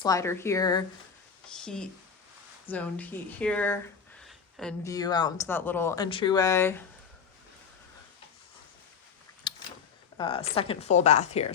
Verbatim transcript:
slider here, heat, zoned heat here, and view out into that little entryway. Uh, second full bath here.